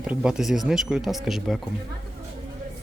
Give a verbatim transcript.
Придбати зі знижкою та з кешбеком.